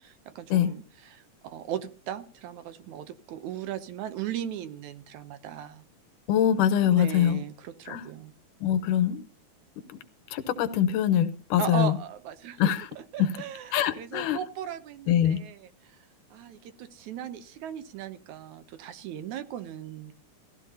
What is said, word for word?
약간 네. 좀 어 어둡다. 드라마가 조금 어둡고 우울하지만 울림이 있는 드라마다. 어 맞아요, 맞아요. 네. 그렇더라고요. 어 그런 찰떡 같은 표현을 맞아요. 어어 맞아요. 그래서 꼭 보라고 네. 했는데 아 이게 또 지나니 시간이 지나니까 또 다시 옛날 거는